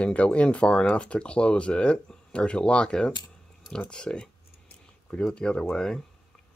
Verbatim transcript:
and go in far enough to close it, or to lock it. Let's see. If we do it the other way,